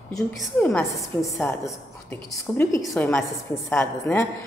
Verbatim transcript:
Eu digo, o que são hemácias pinçadas? Vou ter que descobrir o que são hemácias pinçadas, né?